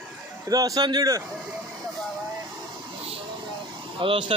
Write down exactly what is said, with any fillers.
ఇది వస్తాను చూడు. అది వస్తాను.